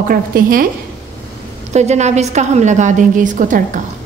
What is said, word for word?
रखते हैं। तो जनाब इसका हम लगा देंगे इसको तड़का।